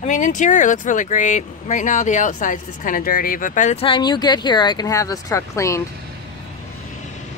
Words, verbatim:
I mean, interior looks really great. Right now the outside's just kind of dirty, but by the time you get here I can have this truck cleaned.